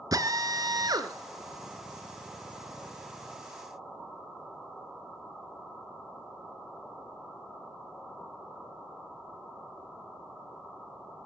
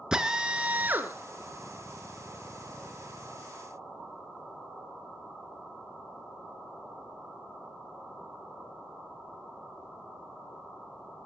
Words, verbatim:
(no speech)